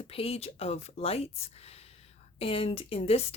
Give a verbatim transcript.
the page of lights. And in this